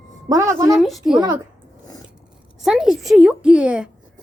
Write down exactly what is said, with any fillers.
Bana bak bana. Bana bak. Sende hiçbir şey yok ki.